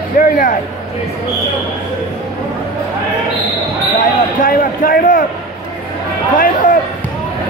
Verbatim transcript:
Very nice. Time up, time up, time up. Time up.